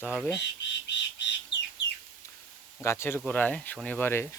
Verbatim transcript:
করতে হবে। গাছের গোড়ায় শনিবারে